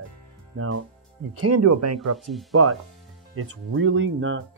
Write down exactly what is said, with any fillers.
Now, you can do a bankruptcy, but it's really not